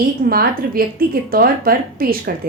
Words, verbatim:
एकमात्र व्यक्ति के तौर पर पेश करते